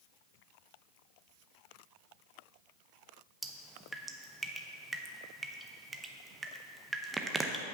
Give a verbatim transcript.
(no speech)